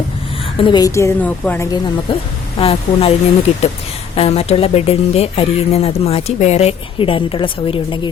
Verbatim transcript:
ഒന്ന് വെയിറ്റ് ചെയ്ത് നോക്കുവാണെങ്കിൽ നമുക്ക് കൂൺ അതിൽ നിന്ന് കിട്ടും. മറ്റുള്ള ബെഡിൻ്റെ അരിയിൽ നിന്ന് അത് മാറ്റി വേറെ ഇടാനായിട്ടുള്ള സൗകര്യം ഉണ്ടെങ്കിൽ